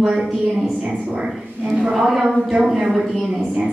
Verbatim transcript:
what D N A stands for. And for all y'all who don't know what D N A stands for,